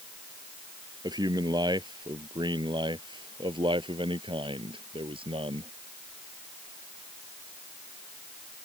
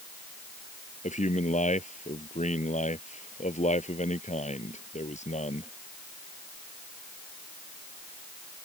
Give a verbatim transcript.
Of human life, of green life, of life of any kind, there was none.